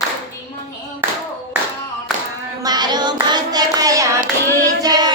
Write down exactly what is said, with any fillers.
મારો મસ્ત કયા બીજ